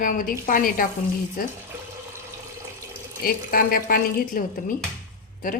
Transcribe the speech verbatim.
त्यामध्ये पाणी टाकून घ्यायचं. एक तांब्या पाणी घेतलं होतं मी. तर